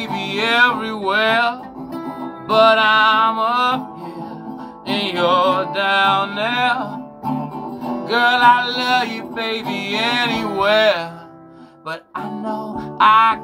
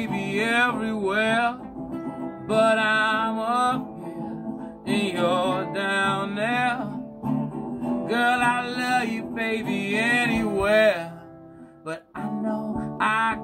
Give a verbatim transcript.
be everywhere, but I'm up here and you're down there. Girl, I love you, baby, anywhere, but I know I